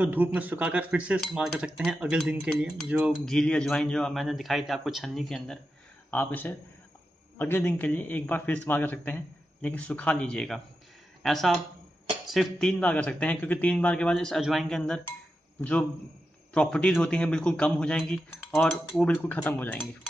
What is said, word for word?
तो धूप में सुखाकर फिर से इस्तेमाल कर सकते हैं अगले दिन के लिए। जो गीली अजवाइन जो मैंने दिखाई थी आपको छन्नी के अंदर, आप इसे अगले दिन के लिए एक बार फिर इस्तेमाल कर सकते हैं, लेकिन सुखा लीजिएगा। ऐसा आप सिर्फ तीन बार कर सकते हैं, क्योंकि तीन बार के बाद इस अजवाइन के अंदर जो प्रॉपर्टीज़ होती हैं बिल्कुल कम हो जाएंगी और वो बिल्कुल ख़त्म हो जाएंगी।